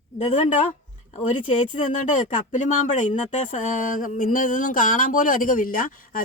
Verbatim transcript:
ഇത് കണ്ടോ, ഒരു ചേച്ചി തന്നിട്ട് കപ്പിൽ മാമ്പഴം. ഇന്നത്തെ ഇന്ന് ഇതൊന്നും കാണാൻ പോലും അധികമില്ല.